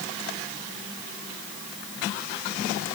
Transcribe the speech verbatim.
(no speech)